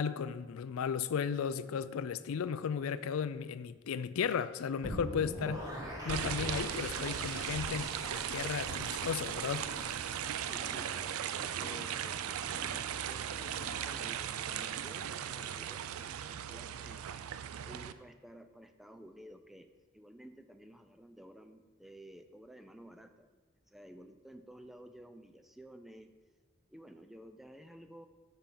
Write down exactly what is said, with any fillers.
con malos sueldos y cosas por el estilo, mejor me hubiera quedado en mi, en mi, en mi tierra. O sea, a lo mejor puedo estar no también ahí, pero estoy con mi gente en mi tierra, con mis cosas, ¿verdad? Para estar para Estados Unidos, que igualmente también los agarran de obra de, obra de mano barata. O sea, igualito en todos lados lleva humillaciones. Y bueno, yo ya es algo